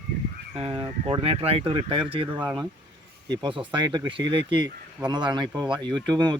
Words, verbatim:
കോർഡിനേറ്ററായിട്ട് retire ചെയ്തതാണ്. ഇപ്പോൾ സ്വസ്ഥമായിട്ട് കൃഷിയിലേക്ക് വന്നതാണ്. ഇപ്പോൾ യൂട്യൂബ് നോക്കി